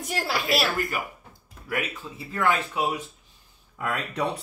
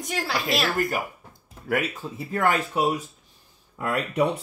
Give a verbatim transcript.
Here's my okay, hands. Here we go. Ready? Keep your eyes closed. All right. Don't